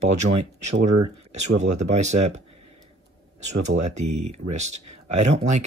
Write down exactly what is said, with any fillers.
ball joint, shoulder, a swivel at the bicep, a swivel at the wrist. I don't like